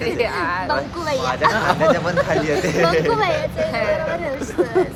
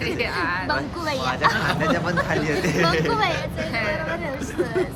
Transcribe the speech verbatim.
बंकूबाई माझ्या खांद्याच्या पण खाली येते. बंकूबाई